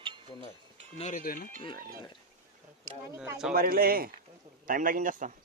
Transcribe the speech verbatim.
time लागेल जास्त